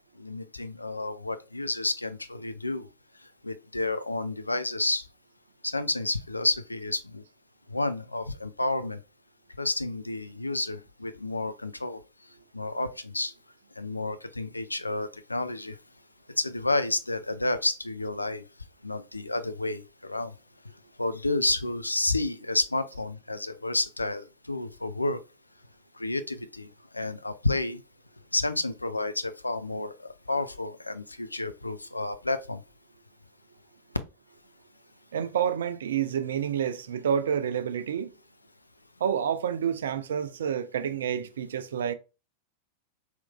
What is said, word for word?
limiting uh, what users can truly do with their own devices. Samsung's philosophy is one of empowerment, trusting the user with more control, more options, and more cutting edge uh, technology. It's a device that adapts to your life, not the other way around. For those who see a smartphone as a versatile tool for work, creativity, and uh, play, Samsung provides a far more uh, powerful and future-proof uh, platform. Empowerment is meaningless without uh, reliability. How often do Samsung's uh, cutting edge features like